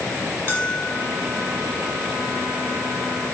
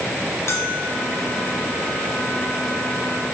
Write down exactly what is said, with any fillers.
(no speech)